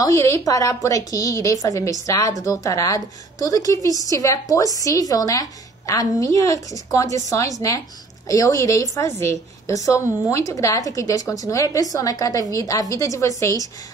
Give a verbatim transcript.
Não irei parar por aqui, irei fazer mestrado, doutorado, tudo que estiver possível, né? As minhas condições, né? Eu irei fazer. Eu sou muito grata, que Deus continue abençoando a cada vida, a vida de vocês.